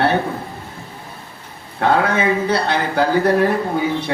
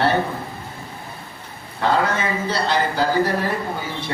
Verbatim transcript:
నాయకుడు. కారణం ఏంటంటే ఆయన తల్లిదండ్రులని పూజించాడు.